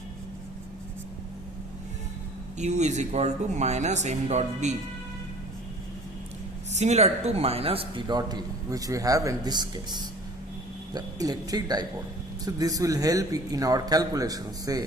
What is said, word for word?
U is equal to minus m dot b, similar to minus p dot E, which we have in this case, the electric dipole. So this will help in our calculation. Say